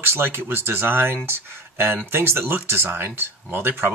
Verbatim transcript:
looks like it was designed, and things that look designed, well, they probably